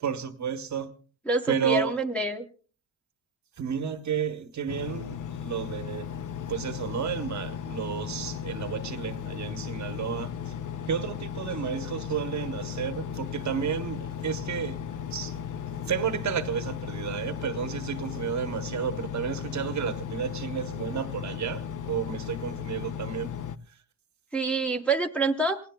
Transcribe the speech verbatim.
Por supuesto. Lo supieron Pero vender. mira qué, qué bien lo de, pues eso, ¿no? El mar, los, el aguachile allá en Sinaloa. ¿Qué otro tipo de mariscos suelen hacer? Porque también es que s- tengo ahorita la cabeza perdida, ¿eh? Perdón si estoy confundiendo demasiado, pero también he escuchado que la comida china es buena por allá, o me estoy confundiendo también. Sí, pues de pronto